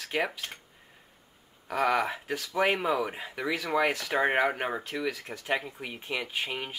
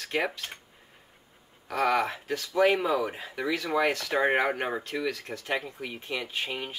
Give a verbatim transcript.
skipped. Uh, display mode. The reason why it started out at number two is because technically you can't change